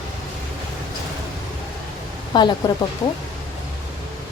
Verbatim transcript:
పాలకూర పప్పు,